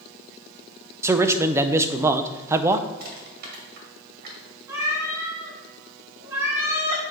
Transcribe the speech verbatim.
Sir Richmond and Miss Grammont had walked